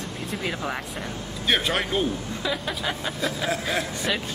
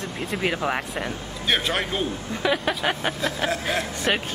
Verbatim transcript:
It's a beautiful accent. Yes, I know. So cute.